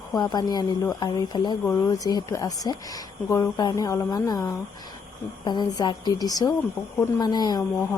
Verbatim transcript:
খোৱা পানী আনিলোঁ আৰু ইফালে গৰু যিহেতু আছে গৰুৰ কাৰণে অলপমান মানে জাক দি দিছোঁ বহুত মানে মহ